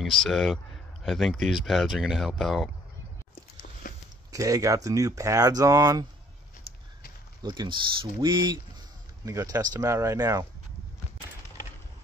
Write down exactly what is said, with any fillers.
So I think these pads are going to help out. Okay, got the new pads on. Looking sweet. I'm going to go test them out right now.